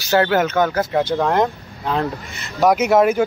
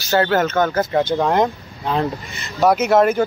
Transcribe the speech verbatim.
side पे हल्का हल्का स्क्रैचेस आए हैं एंड बाकी गाड़ी जो